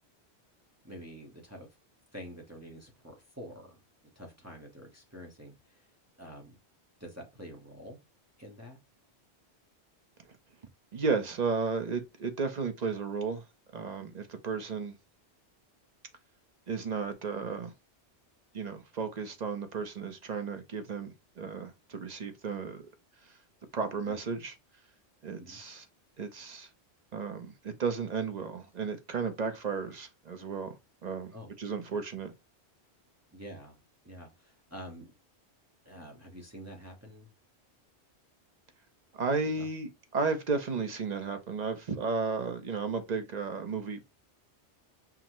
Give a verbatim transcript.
maybe the type of thing that they're needing support for, the tough time that they're experiencing, um, does that play a role in that? Yes, uh, it it definitely plays a role. Um, if the person is not, uh, you know, focused on the person is trying to give them uh, to receive the the proper message, it's it's um, it doesn't end well, and it kind of backfires as well, um, Oh, which is unfortunate. yeah, yeah. Um, um, have you seen that happen? Uh, I I've definitely seen that happen. I've uh, you know, I'm a big uh, movie